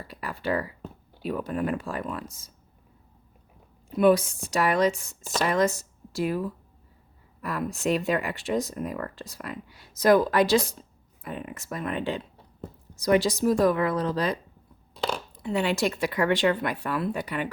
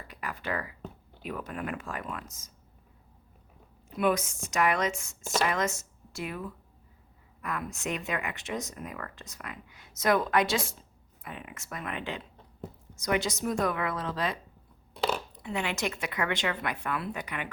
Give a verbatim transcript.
after you open them and apply once. Most stylists, stylists do um, save their extras, and they work just fine. So I just, I didn't explain what I did. So I just smooth over a little bit, and then I take the curvature of my thumb that kind of